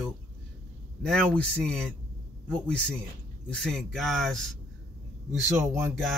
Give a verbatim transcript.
Now we seeing what we seeing. We seeing guys. We saw one guy.